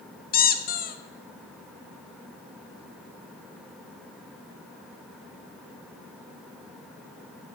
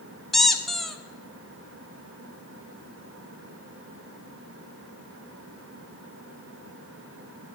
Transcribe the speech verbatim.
(no speech)